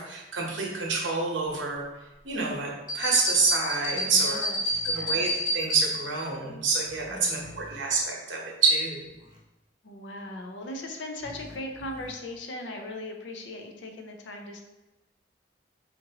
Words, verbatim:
complete control over, you know, like pesticides or the way that yes. things are grown. So yeah, that's an important aspect of it too.